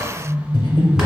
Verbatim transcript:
(no speech)